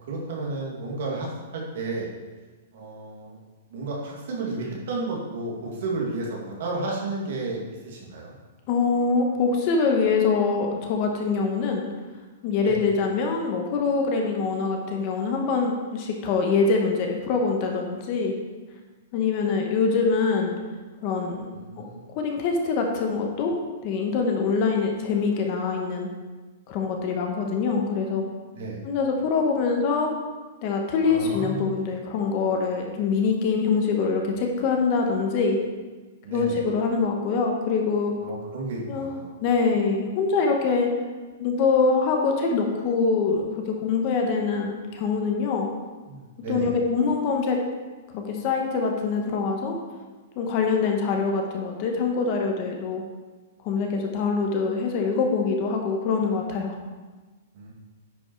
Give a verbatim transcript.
그렇다면은 뭔가를 학습할 때 어 뭔가 학습을 이미 했던 것도 복습을 위해서 뭐 따로 하시는 게 있으신가요? 어 복습을 위해서 저 같은 경우는 예를 네. 들자면 뭐 프로그래밍 언어 같은 경우는 한 번씩 더 예제 문제를 풀어 본다든지 아니면은 요즘은 그런 어 코딩 테스트 같은 것도 되게 인터넷 온라인에 재미있게 나와 있는 그런 것들이 많거든요. 그래서 네. 혼자서 풀어 보면서 내가 틀릴 수 있는 아. 부분들 그런 거를 좀 미니 게임 형식으로 이렇게 체크한다든지 그런 네네. 식으로 하는 것 같고요. 그리고 아 그런 게 그냥 있구나. 네 혼자 이렇게 공부하고 책 놓고 그렇게 공부해야 되는 경우는요. 보통 이렇게 네네. 논문 검색 그렇게 사이트 같은 데 들어가서 좀 관련된 자료 같은 것들 참고 자료들도 검색해서 다운로드해서 읽어 보기도 하고 그러는 것 같아요. 음.